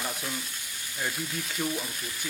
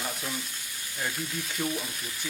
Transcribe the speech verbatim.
na chun D B Q ang chu chi